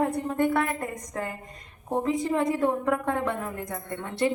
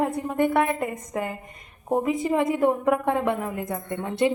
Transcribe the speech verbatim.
भाजीमध्ये काय टेस्ट आहे. कोबीची भाजी दोन प्रकारे बनवली जाते, म्हणजे